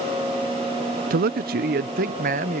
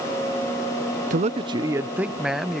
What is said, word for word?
To look at you, you'd think, ma'am,